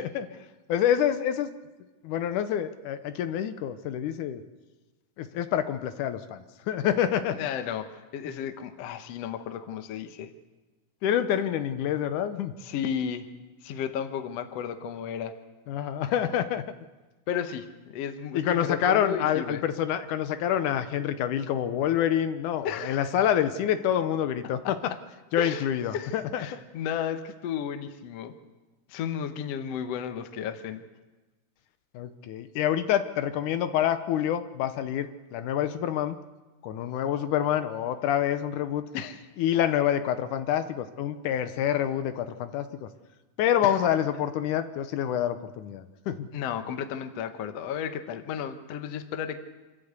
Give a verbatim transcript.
Pues eso es, eso es, bueno, no sé, aquí en México se le dice, es, es para complacer a los fans. Ah, no, ese, ah, sí, no me acuerdo cómo se dice. Tiene un término en inglés, ¿verdad? Sí, sí, pero tampoco me acuerdo cómo era. Ajá. Pero sí, es y cuando sacaron al, al persona, cuando sacaron a Henry Cavill como Wolverine, no, en la sala del cine todo el mundo gritó, yo incluido. No, es que estuvo buenísimo. Son unos guiños muy buenos los que hacen. Ok, y ahorita te recomiendo para julio va a salir la nueva de Superman, con un nuevo Superman, otra vez un reboot, y la nueva de Cuatro Fantásticos, un tercer reboot de Cuatro Fantásticos. Pero vamos a darles oportunidad, yo sí les voy a dar oportunidad. No, completamente de acuerdo. A ver qué tal. Bueno, tal vez yo esperaré